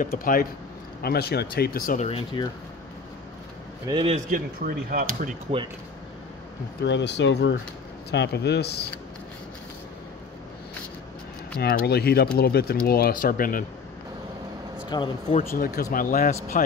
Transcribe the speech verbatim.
up the pipe. I'm actually going to tape this other end here. And it is getting pretty hot pretty quick. Throw this over top of this. All right, really heat up a little bit, then we'll uh, start bending. It's kind of unfortunate because my last pipe